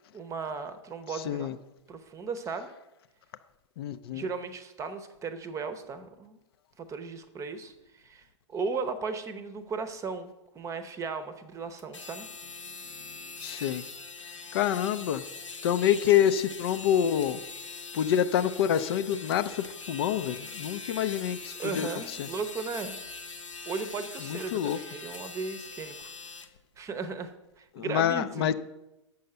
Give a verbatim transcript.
uma trombose Sim. profunda, sabe? Uhum. Geralmente está nos critérios de Wells, tá? Fatores de risco para isso. Ou ela pode ter vindo do coração, uma F A, uma fibrilação, sabe? Sim. Caramba! Então meio que esse trombo podia estar no coração e do nada foi pro pulmão, velho. Nunca imaginei que isso podia uhum. acontecer. Louco, né? O olho pode ser muito louco. É um A V isquêmico. mas, mas